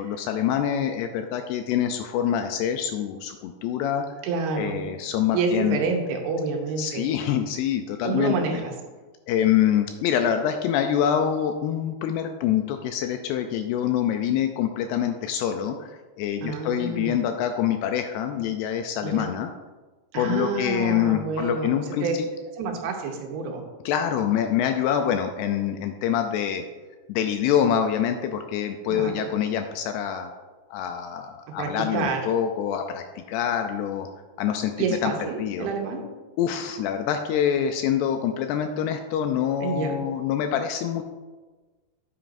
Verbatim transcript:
Los alemanes es verdad que tienen su forma de ser, su su cultura, Claro, eh, son más y es bien diferente, sí, obviamente. sí, ¿Cómo lo totalmente. manejas? Em, mira, la verdad es que me ha ayudado un primer punto, que es el hecho de que yo no me vine completamente solo. Eh, yo Ah, qué estoy viviendo bien. acá con mi pareja y ella es ¿Ya? alemana, por lo que, Ah, mm, por lo que en bueno, un se te principio hace más fácil, seguro. claro, me me ha ayudado, bueno, en en temas de del idioma, obviamente, porque puedo ya Claro, con ella empezar a a a hablarlo un practicar. poco, a practicarlo, a no ¿Y sentirme es tan fácil el perdido. alemán? Uf, la verdad es que siendo completamente honesto, Ya. no no me parece muy